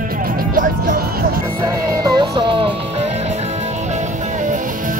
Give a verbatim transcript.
Life's got the same old song.